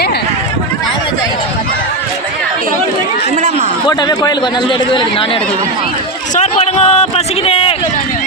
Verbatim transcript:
போட்டோவே கோயிலுக்கு வந்து எடுக்கவே இல்லை நானே எடுக்கணும். சோறு போடுங்க பசிக்குது.